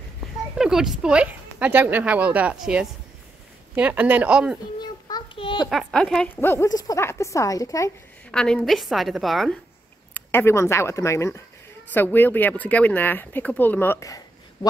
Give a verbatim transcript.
What a gorgeous boy. I don't know how old Archie is. Yeah, and then on... In your pocket. Put that, okay, well, we'll just put that at the side, okay? And in this side of the barn, everyone's out at the moment. So we'll be able to go in there, pick up all the muck,